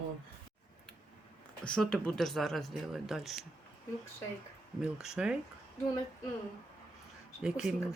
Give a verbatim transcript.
Що ти будеш зараз робити далі? Мілкшейк. Мілкшейк? Ну, ну, який мілкшейк?